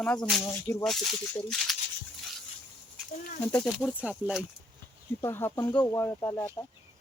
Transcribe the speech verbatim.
अजून हिरवाचं कितीतरी. आणि त्याच्या पुढचा आपला ही पहा, हा पण गहू वाळत आला आता.